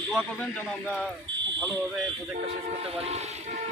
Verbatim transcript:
দোয়া করবেন যেন আমরা খুব ভালোভাবে প্রজেক্টটা শেষ করতে পারি।